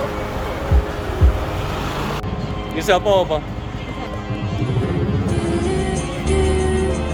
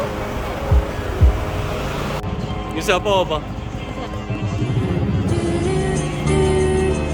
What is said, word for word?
Isa pa o pa?